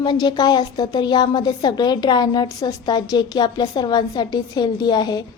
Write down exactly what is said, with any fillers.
म्हणजे काय असतं तर यामध्ये सगळे ड्राय नट्स असतात जे की आपल्या सर्वांसाठीच हेल्दी आहे.